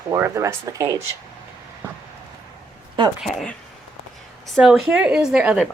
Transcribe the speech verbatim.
floor of the rest of the cage. Okay, so here is their other